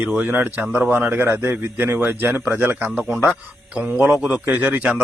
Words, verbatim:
ఈ రోజు నాడు చంద్రబాబు నాయుడు గారు అదే విద్యని వైద్యాన్ని ప్రజలకు అందకుండా తొంగలోకి దొక్కేశారు ఈ చంద్ర